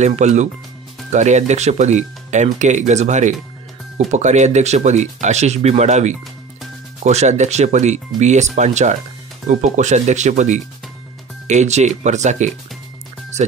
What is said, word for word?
लेंपल्लू, कार्याध्यक्षपदी एम के गजभारे, उपकार्याध्यक्षपदी आशिष बी मडावी, कोषाध्यक्षपदी बी एस पांचाळ, उपकोषाध्यक्षपदी ए जे परचाके,